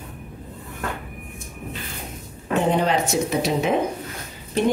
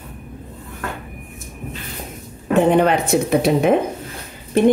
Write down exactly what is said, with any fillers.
ഇതങ്ങനെ വരച്ചെടുത്തിട്ടുണ്ട്.